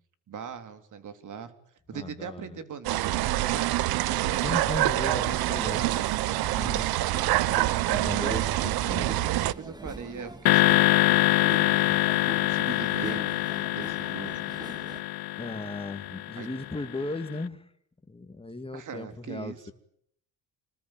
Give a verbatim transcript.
barra, uns negócios lá. Eu Ah, tentei até da hora. aprender bandeira. Eu não sei onde ver, eu acho muito legal. Depois eu farei, é, eu fiquei Ah, divide por dois, né? Aí é o tempo que real que você isso?